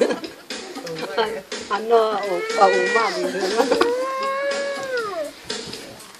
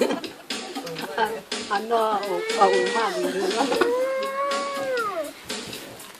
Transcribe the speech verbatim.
Ano, pauma din.